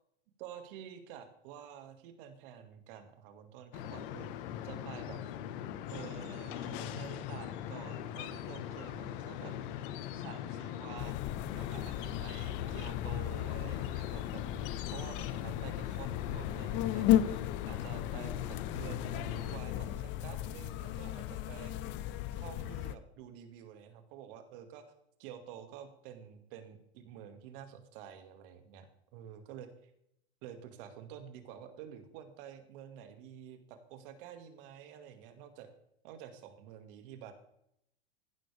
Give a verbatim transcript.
ก็ที่กะว่าที่แพลนๆกันอะครับคุณต้นก็คือจะไปแบบเอ่อไปถ่ายก่อนวันที่ลงเสร็จสักแบบสามถึงสี่วันแล้วก็ไปเที่ยวโตอะไรอย่างเงี้ยครับแบบเพราะว่ามันนัดไปกับคนอะไรอย่างเงี้ยก็อาจจะไปแบบเดินในรีไวน์สักแป๊บนึงแล้วอาจจะไปท่องที่แบบดูรีวิวอะไรเงี้ยครับก็บอกว่าเออก็เกียวโตก็เป็นเป็นอีกเมืองที่น่าสนใจอะไรอย่างเงี้ยเออก็เลย เลยปรึกษาคุณต้นดีกว่าว่าเออหรือควรไปเมืองไหนดีแบบโอซาก้าดีไหมอะไรอย่างเงี้ยนอกจากนอกจากสองเมืองนี้ที่บัส